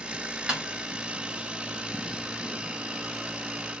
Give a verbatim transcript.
(no speech)